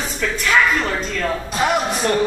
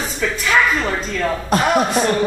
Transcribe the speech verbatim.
Spectacular deal. Absolutely.